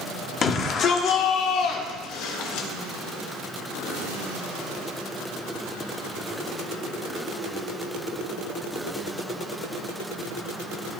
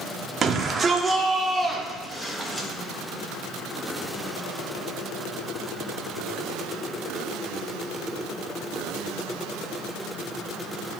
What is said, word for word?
Come on!